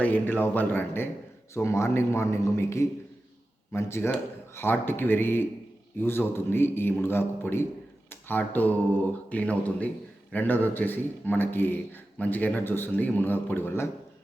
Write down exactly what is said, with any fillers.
ఏంటి లాభాలు రా అంటే, సో మార్నింగ్ మార్నింగ్ మీకు మంచిగా హార్ట్కి వెరీ యూజ్ అవుతుంది ఈ మునగాకు పొడి, హార్ట్ క్లీన్ అవుతుంది. రెండోది వచ్చేసి మనకి మంచిగా ఎనర్జీ వస్తుంది ఈ మునగాకు పొడి వల్ల.